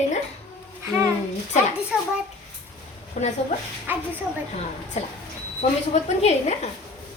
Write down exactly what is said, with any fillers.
चला आजीसोबत. कोणासोबत? आजीसोबत. हा चला मम्मी सोबत पण खेळी ना.